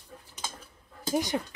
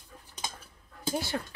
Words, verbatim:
よいしょ。